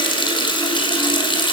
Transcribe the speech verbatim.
(no speech)